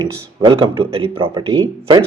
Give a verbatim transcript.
Friends, welcome to Elite Property. Friends,